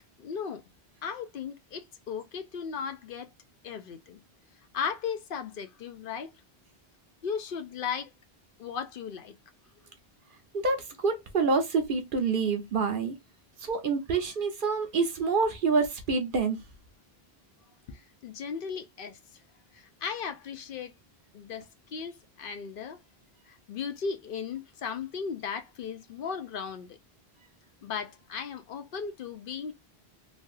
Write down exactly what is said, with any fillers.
No, I think it's okay to not get everything. Art is subjective, right? You should like what you like. That's good philosophy to live by. So, Impressionism is more your speed then. Generally, yes. I appreciate the skills and the beauty in something that feels more grounded. But I am open to being